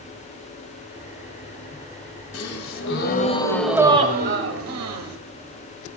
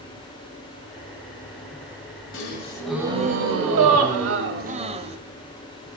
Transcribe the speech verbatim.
Uh, mm.